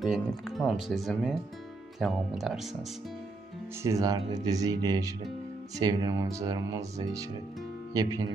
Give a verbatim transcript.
beğenip kanalımızı izlemeye devam edersiniz. Sizler de diziyle ilgili, sevilen oyuncularımızla ilgili yepyeni